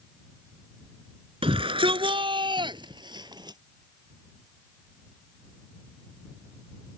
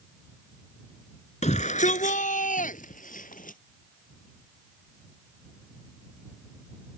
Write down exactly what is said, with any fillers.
Two more!